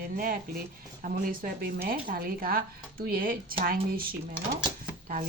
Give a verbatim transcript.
နဲ့ကလေးဒါမိုးလေးဆွဲပေးမယ်ဒါလေးကသူ့ရဲ့ဂျိုင်းလေးရှိမယ်နော်ဒါလေး